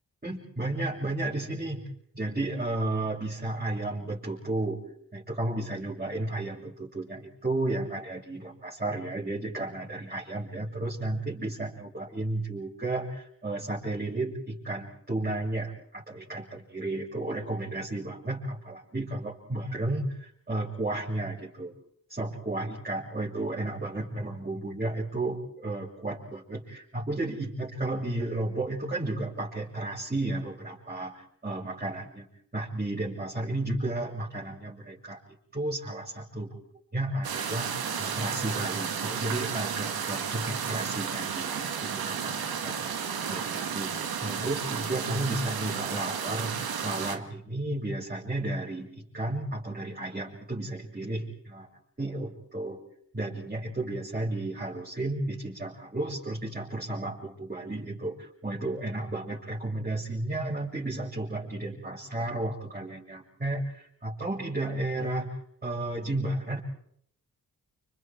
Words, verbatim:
Mmm, banyak banyak di sini. Jadi, eee, bisa ayam betutu. Nah, itu kamu bisa nyobain ayam betutunya itu yang ada di Makassar ya, dia je karena dari ayam ya. Terus nanti bisa nyobain juga, eee, sate lilit ikan tunanya atau ikan tenggiri, itu rekomendasi banget apalagi kalau bareng, eee, kuahnya gitu, sop kuah ikan. Wah, itu enak banget memang bumbunya itu, eee, kuat banget. Aku jadi ingat kalau di Lombok itu kan juga pakai terasi ya beberapa, eee, makanannya. Nah, di Denpasar ini juga makanannya mereka itu salah satu bumbunya adalah, eee, terasi Bali. Jadi ada kuah terasinya di bumbu masakan, eee, Bali. Nah, terus juga kamu bisa nyoba lawar. Lawar ini biasanya dari ikan atau dari ayam, itu bisa dipilih. Nah, nanti untuk dagingnya itu biasa dihalusin, dicincang halus, terus dicampur sama bumbu Bali gitu. Wah, itu enak banget. Rekomendasinya nanti bisa coba di Denpasar waktu kalian nyampe, atau di daerah, eee, Jimbaran